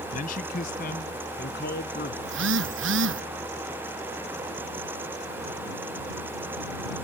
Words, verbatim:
Then she kissed them and called for